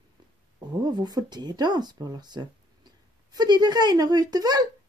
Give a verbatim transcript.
Å, hvorfor det da, spør Lasse. Fordi det regner ute vel,